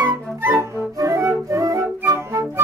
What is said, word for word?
(no speech)